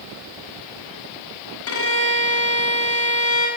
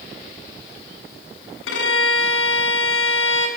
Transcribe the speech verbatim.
(no speech)